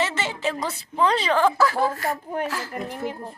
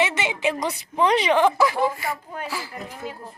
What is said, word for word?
Дайте, госпожо. Полка поезда,